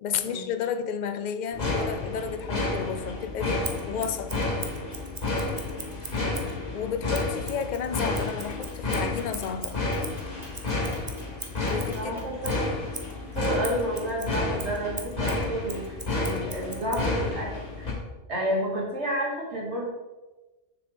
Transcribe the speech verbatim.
بس مش لدرجة المغلية، لدرجة حموضة الغفرة، بتبقى بيض وسط. وبتحطي فيها كمان زعتر، انا بحط في العجينة زعتر. فكرتيني عارفة كانت برضه